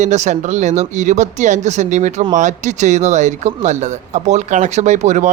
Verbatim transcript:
ഇതിൻ്റെ സെൻറ്ററിൽ നിന്നും ഇരുപത്തി അഞ്ച് സെൻറ്റിമീറ്റർ മാറ്റി ചെയ്യുന്നതായിരിക്കും നല്ലത്. അപ്പോൾ കണക്ഷൻ പൈപ്പ് ഒരുപാട്